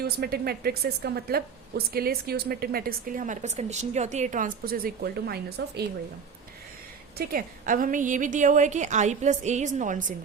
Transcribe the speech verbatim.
स्क्यूसिमेट्रिक matrix है, इसका मतलब उसके लिए स्क्यूसिमेट्रिक मैट्रिक्स के लिए हमारे पास कंडीशन क्या होती है, A transpose is equal to minus of ए होएगा। ठीक है, अब हमें ये भी दिया हुआ है कि आई plus A is non singular.